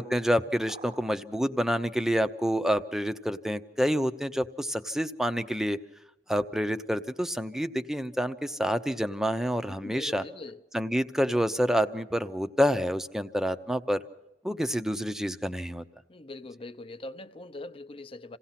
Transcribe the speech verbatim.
होते हैं जो आपके रिश्तों को मजबूत बनाने के लिए आपको अ, प्रेरित करते हैं, कई होते हैं जो आपको सक्सेस पाने के लिए अ, प्रेरित करते हैं। तो संगीत देखिए इंसान के साथ ही जन्मा है और हमेशा बिल्कुल। संगीत का जो असर आदमी पर होता है, उसकी अंतरात्मा पर, वो किसी दूसरी चीज़ का नहीं होता। हुँ, बिल्कुल, जी। बिल्कुल, ये तो आपने पूर्णतः बिल्कुल ही सच बा